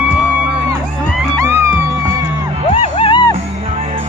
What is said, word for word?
(no speech)